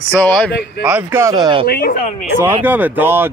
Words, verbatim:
So I've they, they, I've got a on me. so yeah. I've got a dog